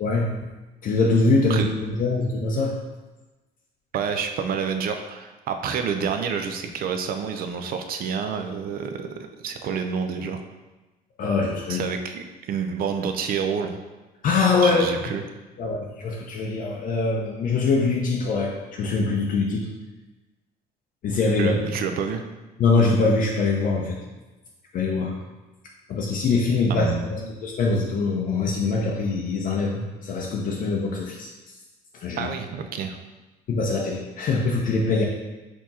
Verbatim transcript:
Ouais. Tu les as tous vus, t'aimes Après, bien les Avengers, tout ça? ouais, je suis pas mal Avenger. Après, le dernier, là, je sais que récemment, ils en ont sorti un. euh, C'est quoi les noms déjà? Ah, je me souviens C'est plus. avec une bande d'anti-héros, là. Ah Je ouais, sais plus. ah ouais, je vois ce que tu veux dire. Euh, mais je me souviens plus du titre, ouais. Je me souviens plus du tout du titre. Mais c'est Tu avec. l'as tu l'as pas vu? Non, non, je l'ai pas vu, je suis pas allé le voir en fait. Je suis pas allé le voir. Ah, parce qu'ici, les films, ils passent, Ah, ils restent que deux semaines aux- en un cinéma, puis après, ils ils les enlèvent. Ça reste que deux semaines au box-office. En ah général. oui, ok. Ils passent à la télé. Il faut que tu les payes.